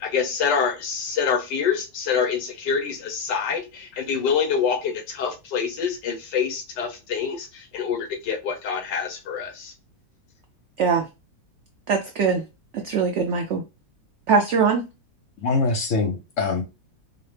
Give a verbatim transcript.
I guess, set our set our fears, set our insecurities aside, and be willing to walk into tough places and face tough things in order to get what God has for us. Yeah, that's good. That's really good, Michael. Pastor Ron? One last thing. Um,